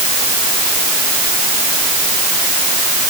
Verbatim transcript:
(no speech)